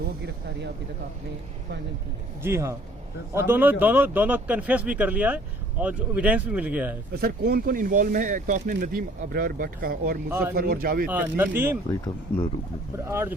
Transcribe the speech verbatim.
दो गिरफ्तारियां अभी तक आपने फाइनल की है? जी हाँ, और दोनों दोनों दोनों कन्फेस भी कर लिया है और जो एविडेंस भी मिल गया है। सर कौन कौन इन्वॉल्व है? एक तो आपने नदीम अबरार भट्ट का और मुजफ्फर और जावेद। नदीम